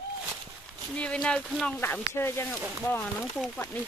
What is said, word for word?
นี่ไปnơi không đạm chơi cho nó bong bong nó phu quạt đi